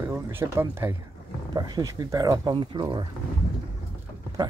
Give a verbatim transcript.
It's a bumpy. Perhaps this would be better off on the floor. Perhaps